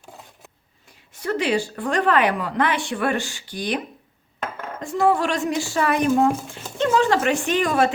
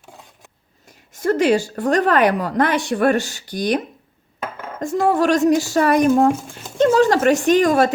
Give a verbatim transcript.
Сюди ж вливаємо наші вершки, знову розмішаємо і можна просіювати